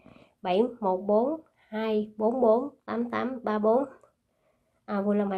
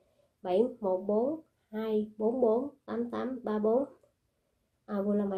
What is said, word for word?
bảy một bốn hai bốn bốn tám tám ba bốn. À, vui lòng